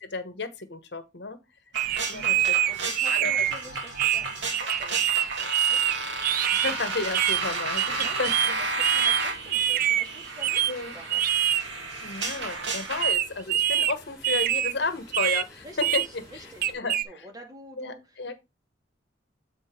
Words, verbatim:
ja deinen jetzigen Job, ne? Das ist natürlich Und ich hoffe natürlich, dass du da nicht Ja, super mal. Ja, wer weiß. Also, ich bin offen für jedes Abenteuer. Richtig, richtig, Ja. ist so. Oder du Ja, du ja.